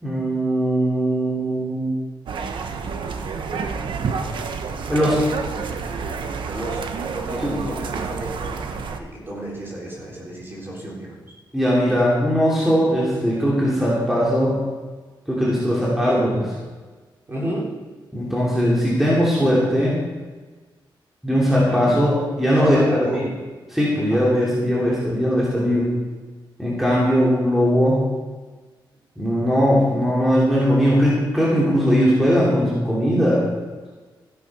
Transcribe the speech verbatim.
일로 와서. Ya, mira, un oso, este, creo que zarpazo, creo que destroza árboles. Uh-huh. Entonces, si tengo suerte de un zarpazo, ya no voy a... Sí, pues ya voy a, ya voy a estar, ya voy a estar libre. En cambio, un lobo, no, no, no es, no es lo mismo. Creo, creo que incluso ellos juegan con su comida.